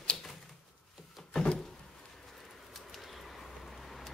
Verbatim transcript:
(no speech)